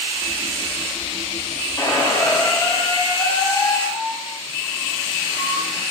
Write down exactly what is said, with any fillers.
(no speech)